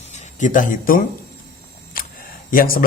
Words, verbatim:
Kita hitung yang sebelah